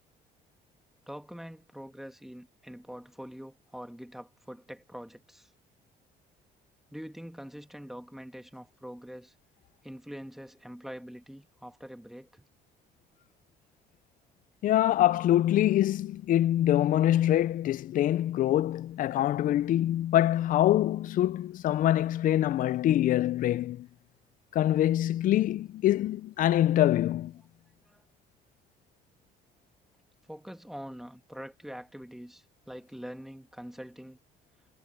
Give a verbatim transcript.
Document progress in any portfolio or GitHub for tech projects. Do you think consistent documentation of progress influences employability after a break? Yeah, absolutely. Is it demonstrate discipline, growth, accountability? But how should someone explain a multi-year break convincingly in an interview? Focus on uh, productive activities like learning, consulting,